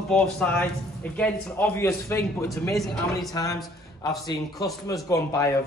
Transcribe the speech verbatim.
both sides. Again, it's an obvious thing, but it's amazing how many times I've seen customers go and buy a